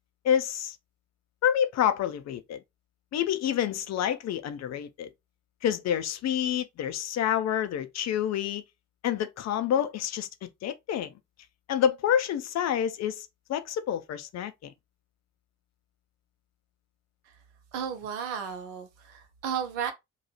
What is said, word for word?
is, for me, properly rated. Maybe even slightly underrated. Because they're sweet, they're sour, they're chewy, and the combo is just addicting. And the portion size is flexible for snacking. Oh wow. All right.